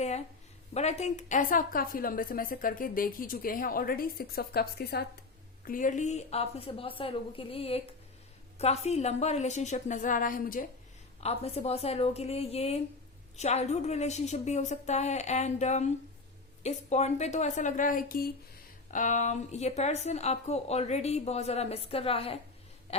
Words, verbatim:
हैं, but I think ऐसा आप काफी लंबे समय से करके देख ही चुके हैं ऑलरेडी। सिक्स ऑफ कप्स के साथ क्लियरली आप में से बहुत सारे लोगों के लिए एक काफी लंबा रिलेशनशिप नजर आ रहा है मुझे। आप में से बहुत सारे लोगों के लिए ये चाइल्डहुड रिलेशनशिप भी हो सकता है, एंड um, इस पॉइंट पे तो ऐसा लग रहा है कि um, ये पर्सन आपको ऑलरेडी बहुत ज्यादा मिस कर रहा है।